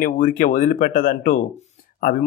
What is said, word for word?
ఊరికే వదిలిపెట్టదంటూ అభి